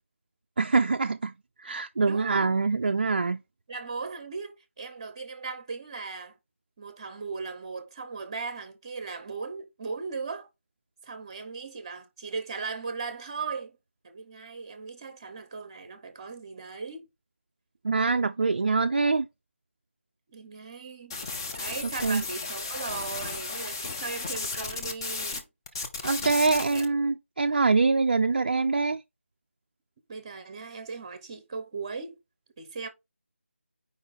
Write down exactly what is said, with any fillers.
Đúng Đúng không? rồi, đúng rồi. Là bố thằng điếc. Em đầu tiên em đang tính là một thằng mù là một, xong rồi ba thằng kia là bốn bốn đứa. Xong rồi em nghĩ chị bảo chỉ được trả lời một lần thôi là biết ngay, em nghĩ chắc chắn là câu này nó phải có cái gì đấy. À, đọc vị nhau thế. Biết ngay. Đấy, Ok, sang là tỷ số rồi. Bây giờ chị cho em thêm một câu nữa đi. ok em em hỏi đi, bây giờ đến lượt em đấy. Bây giờ nha, em sẽ hỏi chị câu cuối để xem